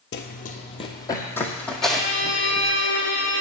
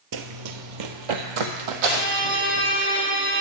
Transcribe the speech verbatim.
(no speech)